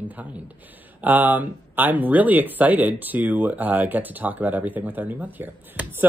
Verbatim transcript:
kind. Um, I'm really excited to uh, get to talk about everything with our new month here. So